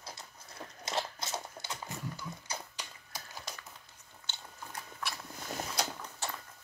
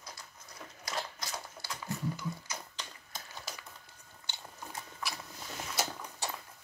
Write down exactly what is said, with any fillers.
(no speech)